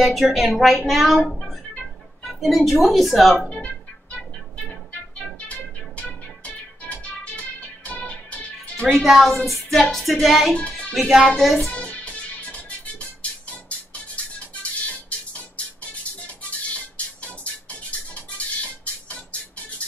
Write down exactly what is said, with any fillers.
that you're in right now and enjoy yourself. three thousand steps today. We got this.